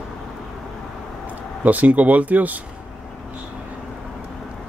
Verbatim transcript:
los cinco voltios.